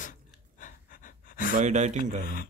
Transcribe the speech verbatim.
Bye dieting कर रहा हूँ।